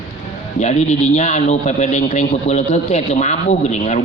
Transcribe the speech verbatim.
jadi didinya anu pepedengkreng pepeleuk teh teu mabuk geuning